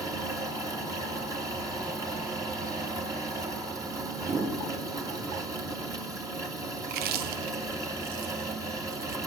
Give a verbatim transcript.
(no speech)